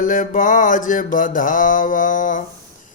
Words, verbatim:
बाज बधावा।